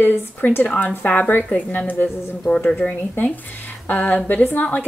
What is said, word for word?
is printed on fabric, like none of this is embroidered or anything, uh, but it's not like